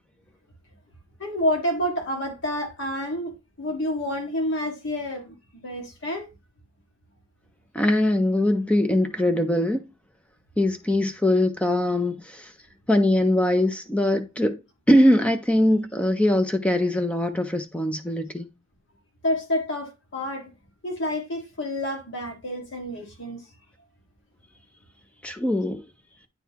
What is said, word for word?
And what about Avatar? And would you want him as a best friend? Aang would be incredible. He's peaceful, calm, funny, and wise, but I think uh, he also carries a lot of responsibility. That's the tough part. His life is full of battles and missions. True.